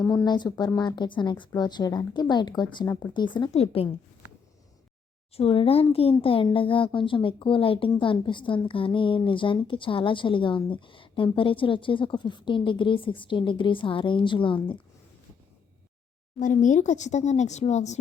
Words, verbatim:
ఏమున్నాయి super markets అని explore చేయడానికి బయటకు వచ్చినప్పుడు తీసిన క్లిప్పింగ్. చూడడానికి ఇంత ఎండగా కొంచెం ఎక్కువ లైటింగ్తో అనిపిస్తుంది, కానీ నిజానికి చాలా చలిగా ఉంది. టెంపరేచర్ వచ్చేసి ఒక ఫిఫ్టీన్ డిగ్రీస్ సిక్స్టీన్ డిగ్రీస్ ఆ రేంజ్లో ఉంది. మరి మీరు ఖచ్చితంగా నెక్స్ట్ వ్లాగ్స్